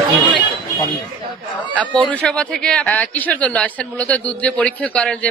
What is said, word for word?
পৌরসভা থেকে কিসের জন্য আসছেন? মূলত দুধ দিয়ে পরীক্ষা করেন যে